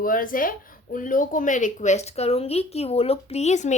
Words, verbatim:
viewers है उन लोगों को मैं रिक्वेस्ट करूँगी कि वो लोग प्लीज़